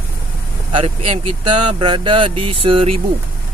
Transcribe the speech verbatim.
R P M kita berada di seribu.